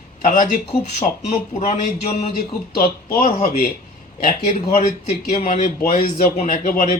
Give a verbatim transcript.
তারা যে খুব স্বপ্ন পূরণের জন্য যে খুব তৎপর হবে, একের ঘরের থেকে মানে বয়স যখন একেবারে